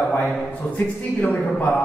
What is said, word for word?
by so sixty kilometer per hour.